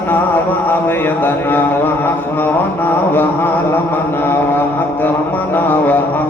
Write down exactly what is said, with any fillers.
وأبيضنا وأحمرنا وعالمنا وأكرمنا